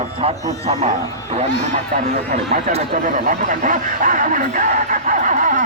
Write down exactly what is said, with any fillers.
Satu sama tuan rumah tadi Macan coba melakukan